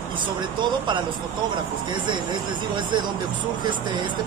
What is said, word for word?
y sobre todo para los fotógrafos, que es de, les digo, es de donde surge este, este